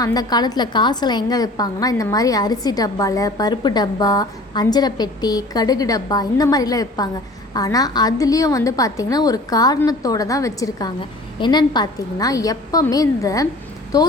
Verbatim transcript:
அந்த காலத்தில் காசெல்லாம் எங்கே வைப்பாங்கன்னா இந்த மாதிரி அரிசி டப்பாவில், பருப்பு டப்பா, அஞ்சரை பெட்டி, கடுகு டப்பா இந்த மாதிரிலாம் வைப்பாங்க. ஆனால் அதுலேயும் வந்து பார்த்திங்கன்னா ஒரு காரணத்தோடு தான் வச்சுருக்காங்க. என்னென்னு பார்த்திங்கன்னா எப்போவுமே இந்த